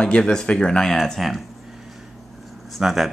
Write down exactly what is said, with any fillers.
I give this figure a nine out of ten. It's not that